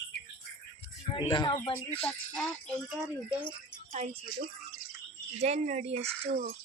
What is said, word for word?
ನೋಡಿ ನಾವು ಬಂದಿದ ತಕ್ಷಣ ಎಂಟರ್ ಇದೆ ಕಾಣಿಸೋದು. ಜೇನು ನೋಡಿ ಎಷ್ಟು